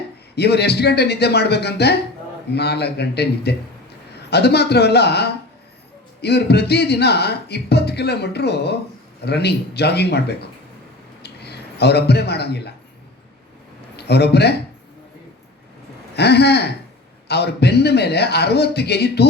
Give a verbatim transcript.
ಇವರು ಎಷ್ಟು ಗಂಟೆ ನಿದ್ದೆ ಮಾಡಬೇಕಂತೆ? ನಾಲ್ಕು ಗಂಟೆ ನಿದ್ದೆ. ಅದು ಮಾತ್ರವಲ್ಲ, ಇವರು ಪ್ರತಿದಿನ ಇಪ್ಪತ್ತು ಕಿಲೋಮೀಟ್ರು ರನ್ನಿಂಗ್ ಜಾಗಿಂಗ್ ಮಾಡಬೇಕು. ಅವರೊಬ್ಬರೇ ಮಾಡೋಂಗಿಲ್ಲ. ಅವರೊಬ್ಬರೇ ಹಾಂ ಹಾಂ ಅವ್ರ ಬೆನ್ನ ಮೇಲೆ ಅರವತ್ತು ಕೆ ಜಿ ತೂ